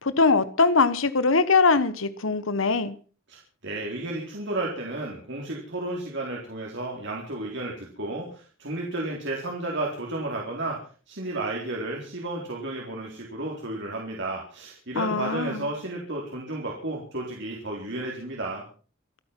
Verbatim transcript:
보통 어떤 방식으로 해결하는지 궁금해. 네, 의견이 충돌할 때는 공식 토론 시간을 통해서 양쪽 의견을 듣고 중립적인 제삼자가 조정을 하거나 신입 아이디어를 시범 적용해 보는 식으로 조율을 합니다. 이런 아, 과정에서 신입도 존중받고 조직이 더 유연해집니다.